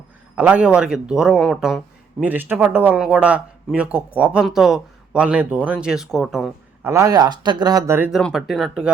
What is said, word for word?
అలాగే వారికి దూరం అవ్వటం, మీరు ఇష్టపడ్డ వాళ్ళని కూడా మీ యొక్క కోపంతో వాళ్ళని దూరం చేసుకోవటం, అలాగే అష్టగ్రహ దరిద్రం పట్టినట్టుగా